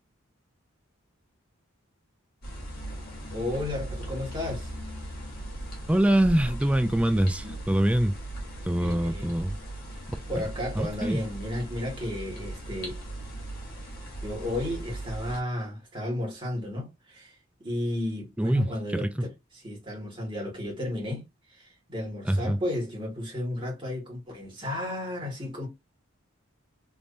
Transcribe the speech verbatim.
Hola, ¿cómo estás? Hola, Duan, ¿cómo andas? ¿Todo bien? Todo, todo. Por acá todo Ok. anda bien. Mira, mira que este, yo hoy estaba, estaba almorzando, ¿no? Y bueno, Uy, cuando qué yo rico. te- sí estaba almorzando, ya lo que yo terminé de almorzar, Ajá. pues yo me puse un rato ahí como a pensar, así como